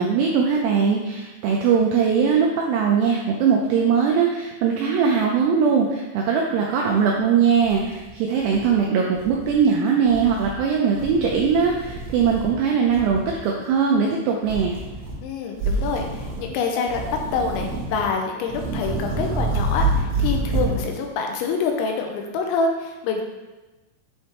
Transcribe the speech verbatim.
Nhận biết luôn hả bạn? Tại thường thì á, lúc bắt đầu nha, một cái mục tiêu mới đó, mình khá là hào hứng luôn và có rất là có động lực luôn nha. Khi thấy bản thân đạt được một bước tiến nhỏ nè, hoặc là có dấu hiệu tiến triển đó, thì mình cũng thấy là năng lượng tích cực hơn để tiếp tục nè. Ừm, đúng rồi. Những cái giai đoạn bắt đầu này và những cái lúc thấy có kết quả nhỏ á, thì thường sẽ giúp bạn giữ được cái động lực tốt hơn bởi